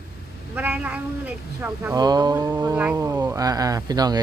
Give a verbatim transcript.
บ่ได้หลายมื้อเลยสองสามมื้อคนหลายคนอ่าๆพี่น้อง